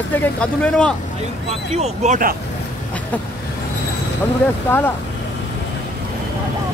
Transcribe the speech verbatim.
එකෙන් කඳුළු වෙනවා. අයින් පක්කියෝ ගෝටා. කඳුළු ගෑස් කාලා